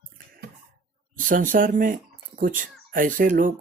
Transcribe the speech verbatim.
संसार में कुछ ऐसे लोग